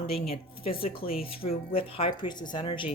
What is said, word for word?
it physically through with High Priestess energy.